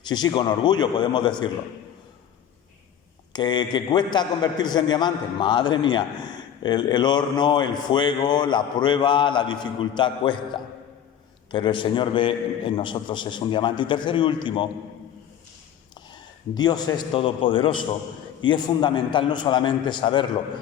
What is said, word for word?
Sí, sí, con orgullo podemos decirlo. ¿Que, que cuesta convertirse en diamante? Madre mía, el, el horno, el fuego, la prueba, la dificultad cuesta. Pero el Señor ve en nosotros es un diamante. Y tercero y último, Dios es todopoderoso y es fundamental no solamente saberlo,